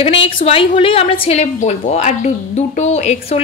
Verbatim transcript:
এখানে x Y হলেই আমরা ছেলে বলবো, আর দুটো এক্স হলে